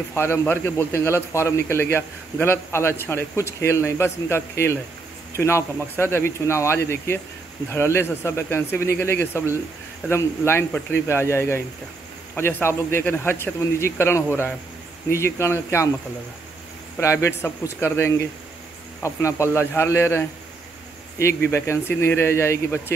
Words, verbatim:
Farm भर के बोलते हैं गलत फार्म निकल गया, गलत आरक्षण है। कुछ खेल नहीं, बस इनका खेल है। चुनाव का मकसद है। अभी चुनाव आज देखिए धड़ल्ले से सब वैकेंसी भी निकलेगी, सब एकदम लाइन पटरी पे आ जाएगा इनका। और जैसा आप लोग देख रहे हैं हर क्षेत्र में निजीकरण हो रहा है। निजीकरण का क्या मतलब है? प्राइवेट सब कुछ कर देंगे, अपना पल्ला झाड़ ले रहे हैं, एक भी वैकेंसी नहीं रह जाएगी। बच्चे